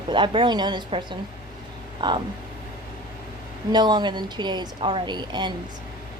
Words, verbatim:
But I've barely known this person um, no longer than two days already, and